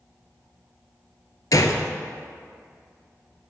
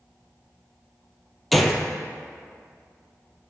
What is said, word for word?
(no speech)